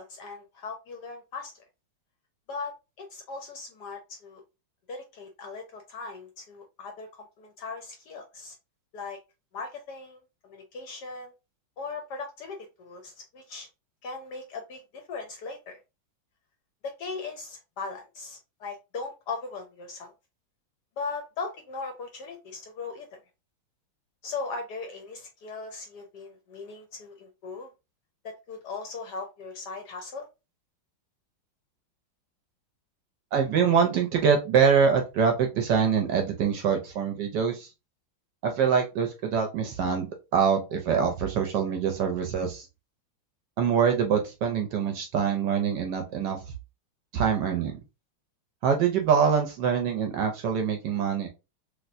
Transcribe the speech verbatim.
and help you learn faster. But it's also smart to dedicate a little time to other complementary skills like marketing, communication, or productivity tools, which can make a big difference later. The key is balance. Like, don't overwhelm yourself, but don't ignore opportunities to grow either. So, are there any skills you've been meaning to improve that could also help your side hustle? I've been wanting to get better at graphic design and editing short form videos. I feel like those could help me stand out if I offer social media services. I'm worried about spending too much time learning and not enough time earning. How did you balance learning and actually making money?